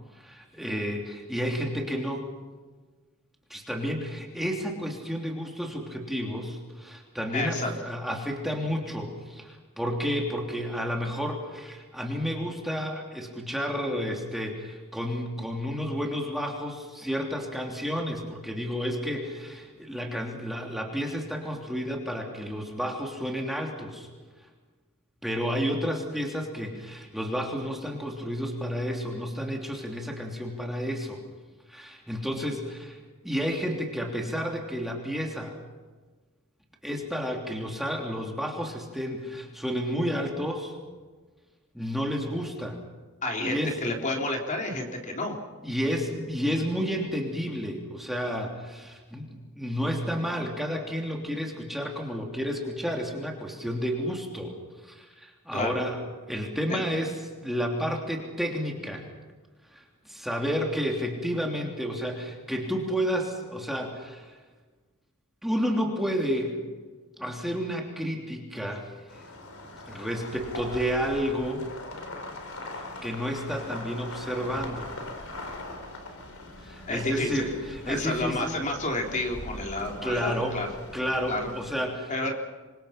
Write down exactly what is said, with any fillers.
eh, y hay gente que no. Pues también esa cuestión de gustos subjetivos también a, afecta mucho. ¿Por qué? Porque a lo mejor a mí me gusta escuchar este, con, con unos buenos bajos ciertas canciones, porque digo, es que la, la, la pieza está construida para que los bajos suenen altos, pero hay otras piezas que los bajos no están construidos para eso, no están hechos en esa canción para eso. Entonces, y hay gente que a pesar de que la pieza es para que los, los bajos estén, suenen muy altos, no les gusta. Hay gente es, que le puede molestar y hay gente que no. Y es, y es muy entendible, o sea, no está mal, cada quien lo quiere escuchar como lo quiere escuchar, es una cuestión de gusto. Ahora, el tema es la parte técnica, saber que efectivamente, o sea, que tú puedas, o sea, uno no puede hacer una crítica respecto de algo que no está también observando. Es, es decir, es, es lo más, más subjetivo con el lado. Claro, claro, claro, claro. O sea, pero,